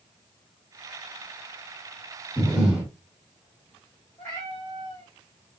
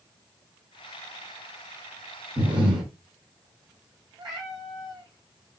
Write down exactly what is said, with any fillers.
(no speech)